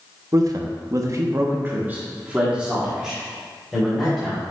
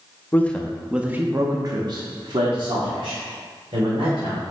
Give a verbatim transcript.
Ruthven, with a few broken troops, fled to Saltash, and when that town